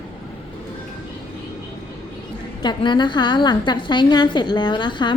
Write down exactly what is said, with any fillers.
จากนั้นนะคะหลังจากใช้งานเสร็จแล้วนะคะ